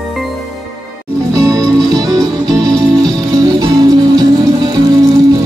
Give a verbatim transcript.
(no speech)